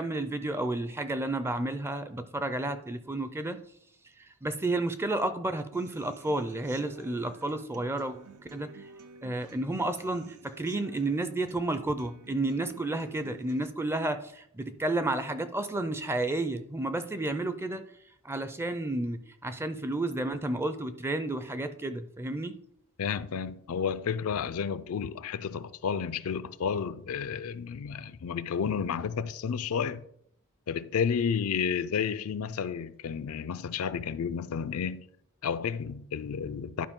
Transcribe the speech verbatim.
باكمّل الفيديو أو الحاجة اللي أنا باعملها باتفرّج عليها على التليفون وكده، بس هي المشكلة الأكبر هتكون في الأطفال، اللي هي لس الأطفال الصغيّرة وكده، آآ إن هُم أصلًا فاكرين إن الناس ديّة هُم القدوة، إن الناس كلّها كده، إن الناس كلّها بتتكلّم على حاجات أصلًا مش حقيقية، هُم بس بيعملوا كده علشان عشان فلوس زي ما أنت ما قُلت وtrend وحاجات كده، فاهمني؟ فاهم، فاهم. هو الفكرة زي ما بتقول حتّة الأطفال هي مشكلة الأطفال آآ م م هُم بيكوّنوا المعرفة في السِن الصغيّر، فبالتالي زي في مثل كان مثل شعبي كان بيقول مثلًا إيه، أو حكمة ال ال بتاع